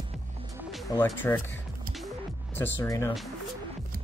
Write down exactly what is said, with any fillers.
electric to Serena.